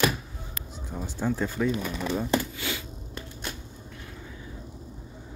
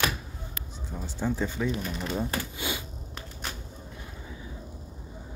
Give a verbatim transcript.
Está bastante frío, la verdad.